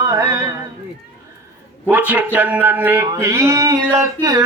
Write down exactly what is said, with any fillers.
कुछ चंदन की लकीर